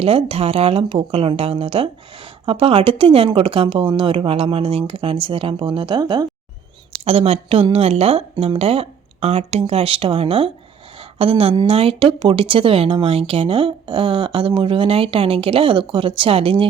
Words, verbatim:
ധാരാളം പൂക്കൾ ഉണ്ടാകുന്നത്. അപ്പോൾ അടുത്ത് ഞാൻ കൊടുക്കാൻ പോകുന്ന ഒരു വളമാണ് നിങ്ങൾക്ക് കാണിച്ചു തരാൻ പോകുന്നത്. അത് മറ്റൊന്നുമല്ല, നമ്മുടെ ആട്ടിൻ കാഷ്ടമാണ്. അത് നന്നായിട്ട് പൊടിച്ചത് വേണം വാങ്ങിക്കാൻ. അത് മുഴുവനായിട്ടാണെങ്കിൽ അത് കുറച്ച് അലിഞ്ഞ്